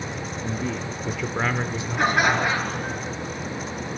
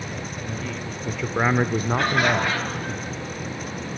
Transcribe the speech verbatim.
Indeed, Mister Bramard was not involved.